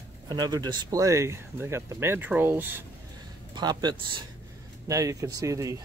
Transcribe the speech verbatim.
another display. They got the Mad Trolls, Poppets. Now you can see the